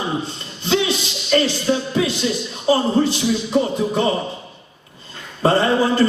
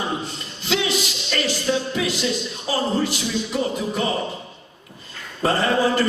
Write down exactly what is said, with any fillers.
This is the basis on which we go to God. But I want to